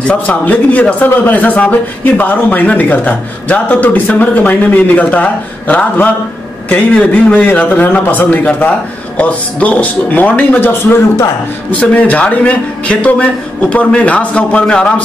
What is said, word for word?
सब सांप, लेकिन ये रसल वाइपर ऐसा सांप है ये बारह महीना निकलता है। ज्यादातर तो दिसंबर के महीने में ये निकलता है। रात भर कहीं भी दिन में ये रहना पसंद नहीं करता है। और दो मॉर्निंग में जब सूरज उगता है उस समय झाड़ी में, खेतों में, ऊपर में घास का ऊपर में आराम